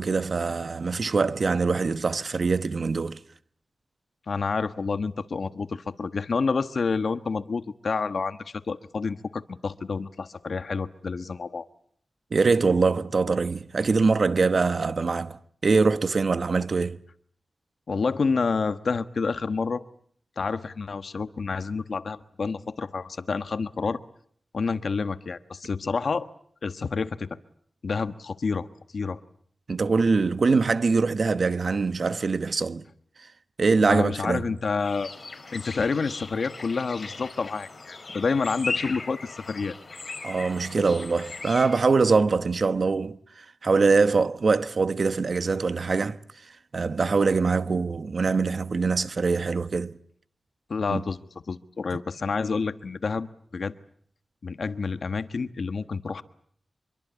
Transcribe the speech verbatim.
كده فمفيش وقت يعني الواحد يطلع سفريات اليومين دول. انا عارف والله ان انت بتبقى مضغوط الفتره دي. احنا قلنا بس لو انت مضغوط وبتاع، لو عندك شويه وقت فاضي نفكك من الضغط ده ونطلع سفريه حلوه كده لذيذه مع بعض. يا ريت والله كنت اقدر اجي، اكيد المره الجايه بقى ابقى معاكم. ايه رحتوا فين ولا عملتوا ايه؟ والله كنا في دهب كده اخر مره. انت عارف احنا والشباب كنا عايزين نطلع دهب بقالنا فتره، فما صدقنا خدنا قرار قلنا نكلمك يعني. بس بصراحه السفريه فاتتك. دهب خطيره خطيره. انت كل كل ما حد يجي يروح دهب يا جدعان مش عارف ايه اللي بيحصل لي. ايه اللي انا عجبك مش في عارف دهب؟ انت انت تقريبا السفريات كلها مش ظابطه معاك. انت دايما عندك شغل في وقت السفريات. اه مشكله والله، انا بحاول اظبط ان شاء الله، وحاول الاقي ف- وقت فاضي كده في الاجازات ولا حاجه. آه، بحاول اجي معاكم ونعمل احنا كلنا سفريه حلوه كده. لا هتظبط هتظبط قريب. بس انا عايز اقول لك ان دهب بجد من اجمل الاماكن اللي ممكن تروحها.